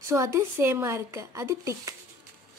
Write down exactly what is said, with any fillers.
So அது சேமாக இருக்குது, அது டிக்.